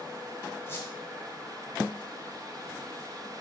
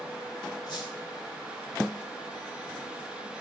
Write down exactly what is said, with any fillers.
(no speech)